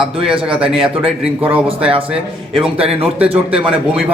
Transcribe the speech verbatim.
বাধ্য হয়ে আসে তাই এতটাই ড্রিঙ্ক করা অবস্থায় আসে এবং তাই নড়তে চড়তে মানে বমি